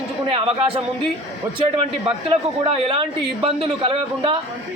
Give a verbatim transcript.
అవకాశం ఉంది. వచ్చేటువంటి భక్తులకు కూడా ఎలాంటి ఇబ్బందులు కలగకుండా